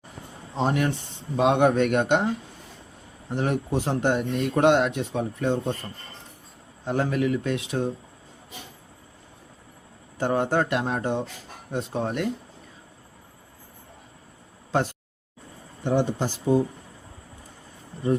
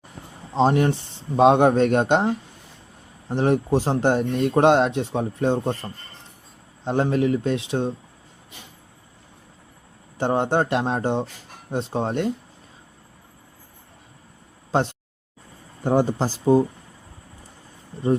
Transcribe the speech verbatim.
Onions బాగా వేగాక అందులో కూసంత నెయ్యి కూడా యాడ్ చేసుకోవాలి ఫ్లేవర్ కోసం. అల్లం వెల్లుల్లి పేస్ట్, తర్వాత టమాటో వేసుకోవాలి, పసుపు తర్వాత పసుపు రుచి